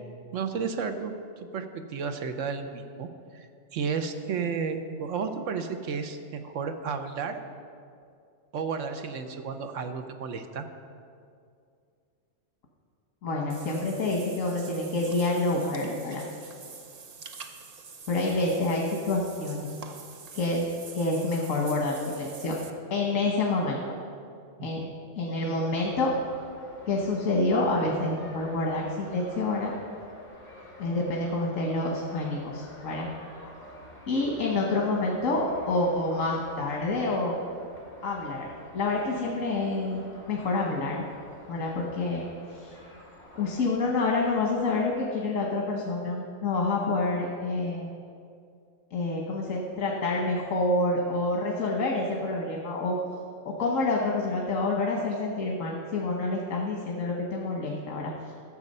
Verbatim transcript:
Me gustaría saber tu, tu perspectiva acerca del mismo. Y es, eh, ¿a vos te parece que es mejor hablar o guardar silencio cuando algo te molesta? Bueno, siempre se dice que uno tiene que dialogar, ¿verdad? Pero hay veces, hay situaciones que, que es mejor guardar silencio en ese momento. En, en el momento que sucedió, a veces es mejor guardar silencio, ¿verdad? Eh, depende cómo estén los ánimos, ¿verdad? Y en otro momento, o, o más tarde, o hablar. La verdad que siempre es mejor hablar, ¿verdad? Porque si uno no habla, no vas a saber lo que quiere la otra persona. No vas a poder, eh, eh, ¿cómo se dice? Tratar mejor o resolver ese problema. O, o cómo la otra persona te va a volver a hacer sentir mal si vos no le estás diciendo lo que te molesta, ¿verdad?